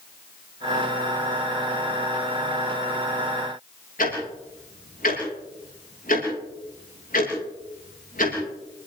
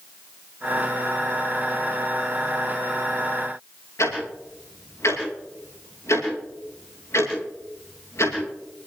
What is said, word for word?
(no speech)